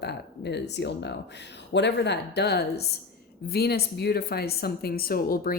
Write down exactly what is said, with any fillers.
that is, you'll know. Whatever that does, Venus beautifies something so it will bring